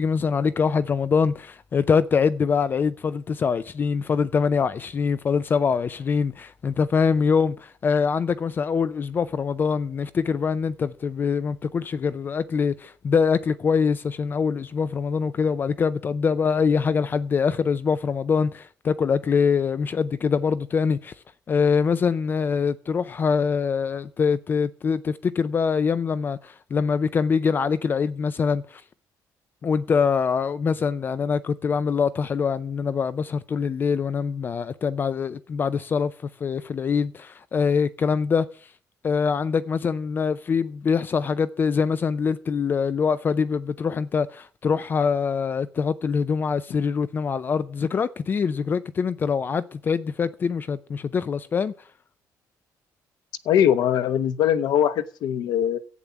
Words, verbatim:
يجي مثلا عليك واحد رمضان، آه، تقعد تعد بقى على العيد، فاضل تسعة وعشرين، فاضل تمانية وعشرين، فاضل سبعة وعشرين. انت فاهم؟ يوم آه، عندك مثلا اول اسبوع في رمضان، نفتكر بقى ان انت بت... ب- ما بتاكلش غير اكل، ده اكل كويس عشان اول اسبوع في رمضان وكده، وبعد كده بتقضيها بقى اي حاجه لحد اخر اسبوع في رمضان، تاكل اكل مش قد كده برضو تاني. آه، مثلا آه، تروح آه، ت... ت... ت... تفتكر بقى ايام لما لما بي كان بيجي عليك العيد مثلا، وانت مثلا، يعني انا كنت بعمل لقطة حلوة، يعني ان انا بقى بسهر طول الليل وانام بعد بعد الصلاة في, في, في العيد. آه الكلام ده. آه عندك مثلا في بيحصل حاجات زي مثلا ليلة ال- الوقفة دي، ب- بتروح انت تروح آه تحط الهدوم على السرير وتنام على الارض. ذكريات كتير، ذكريات كتير، انت لو قعدت تعد فيها كتير مش هت مش هتخلص، فاهم؟ ايوه، ما أنا بالنسبه لي ان هو حته